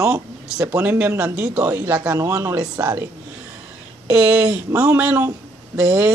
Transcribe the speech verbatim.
¿no? Se ponen bien blanditos y la canoa no les sale. Eh, más o menos de